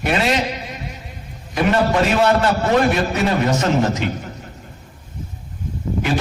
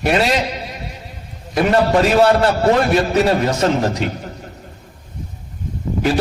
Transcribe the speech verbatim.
એને એમના પરિવારના કોઈ વ્યક્તિને વ્યસન નથી.